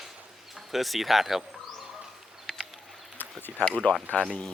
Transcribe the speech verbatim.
อำเภอศรีธาตุครับอำเภอศรีธาตุอุดรธานี